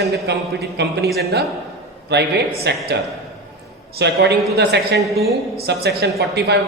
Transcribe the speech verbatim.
and the companies in the private sector. So according to the section two, subsection forty-five